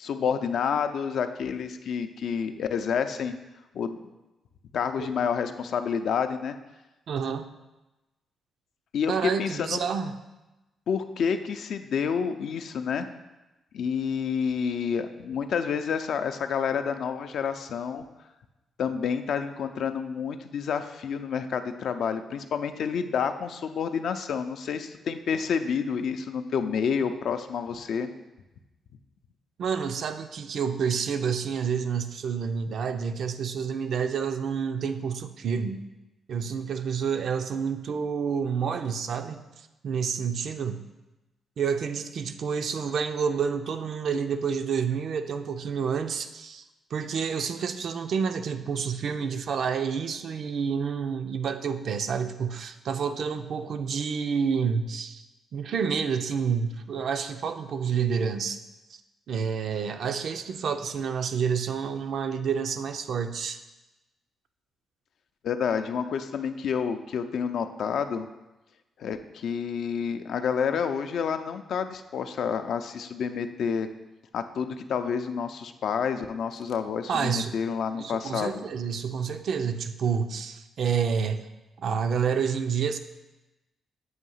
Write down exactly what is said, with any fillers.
subordinados, aqueles que, que exercem o, cargos de maior responsabilidade, né? Aham. E eu fiquei Caralho, que pensando bizarro. por que que se deu isso, né? E muitas vezes essa, essa galera da nova geração também está encontrando muito desafio no mercado de trabalho, principalmente é lidar com subordinação. Não sei se tu tem percebido isso no teu meio ou próximo a você. Mano, sabe o que que eu percebo, assim, às vezes nas pessoas da minha idade? É que as pessoas da minha idade, elas não têm pulso firme. Eu sinto que as pessoas, elas são muito moles, sabe? Nesse sentido. Eu acredito que, tipo, isso vai englobando todo mundo ali depois de dois mil e até um pouquinho antes, porque eu sinto que as pessoas não têm mais aquele pulso firme de falar é isso e, não, e bater o pé, sabe? Tipo, tá faltando um pouco de, de firmeza, assim. Eu acho que falta um pouco de liderança. É, acho que é isso que falta, assim, na nossa geração, é uma liderança mais forte. Verdade. Uma coisa também que eu, que eu tenho notado é que a galera hoje ela não está disposta a, a se submeter a tudo que talvez os nossos pais ou nossos avós Ah, isso, submeteram lá no isso com passado. certeza, isso com certeza. Tipo, é, a galera hoje em dia